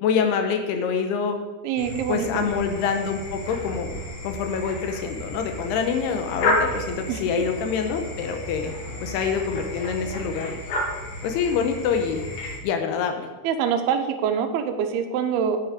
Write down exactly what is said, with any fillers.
muy amable y que lo he ido, Sí, qué pues, bonito. amoldando un poco como conforme voy creciendo, ¿no? De cuando era niña a ahorita, pues, siento que sí ha ido cambiando, pero que, pues, se ha ido convirtiendo en ese lugar, pues sí, bonito y y agradable. Sí, hasta nostálgico, ¿no? Porque, pues, sí es cuando